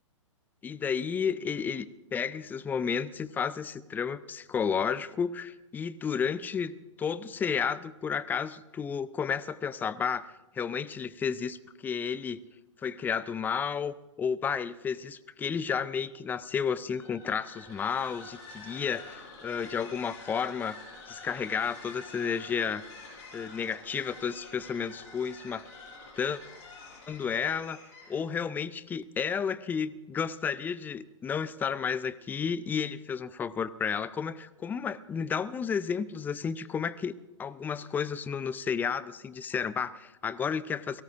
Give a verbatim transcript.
E daí ele, ele pega esses momentos e faz esse trama psicológico, e durante todo o seriado, por acaso, tu começa a pensar, bah, realmente ele fez isso porque ele foi criado mal, ou bah, ele fez isso porque ele já meio que nasceu assim com traços maus e queria, ah, de alguma forma, descarregar toda essa energia, eh, negativa, todos esses pensamentos ruins, matando ela, ou realmente que ela que gostaria de não estar mais aqui e ele fez um favor para ela. Como, é- como uma- me dá alguns exemplos assim de como é que algumas coisas no, no seriado assim disseram, bah, agora ele quer fazer